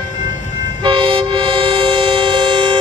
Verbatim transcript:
(no speech)